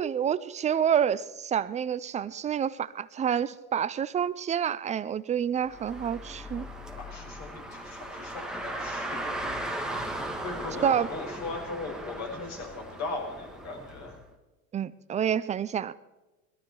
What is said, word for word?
对，我其实我有想那个想吃那个法餐法式双皮奶，我觉得应该很好吃。法式双皮法式双皮奶吃过，为什么知道？我跟你说完之后，我完全享受不到那种感觉。嗯，我也很想。